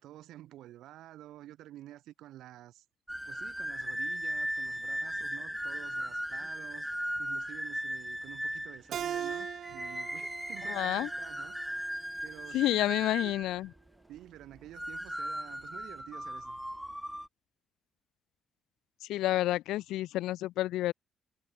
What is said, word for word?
todos empolvados. Yo terminé así con las, pues sí, con las rodillas, con los brazos, ¿no? Todos raspados, inclusive me- se- con un poquito de sangre, ¿no? Y pues, pues ahí Ah, está, ¿no? Pero sí, ya me sí, imagino. sí, pero en aquellos tiempos era pues muy divertido hacer eso. Sí, la verdad que sí, suena súper divertido.